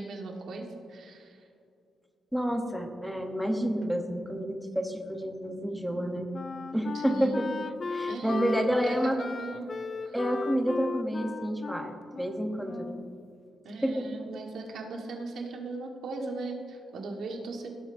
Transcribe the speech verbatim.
a mesma coisa? Nossa, é, imagino mesmo, comida de fast food às vezes enjoa, né. Sim, Na verdade ela é uma é a comida pra comer, assim, tipo, ah, de vez em quando, né. é, mas acaba sendo sempre a mesma coisa, né. Quando eu vejo eu tô sempre